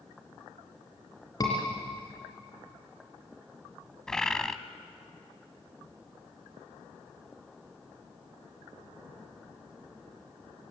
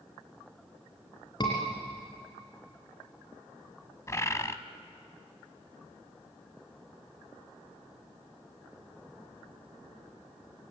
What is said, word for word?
(no speech)